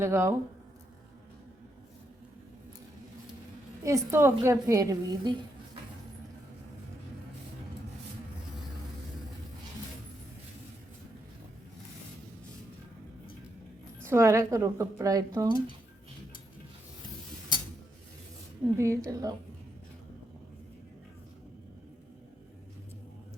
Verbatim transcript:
ਲਗਾਓ। ਇਸ ਤੋਂ ਅੱਗੇ ਫਿਰ ਵੀਹ ਦੀ ਸਵਾਰਾ ਕਰੋ ਕੱਪੜਾ ਇਤੋਂ ਵੀਹ ਤੇ ਲਾਓ।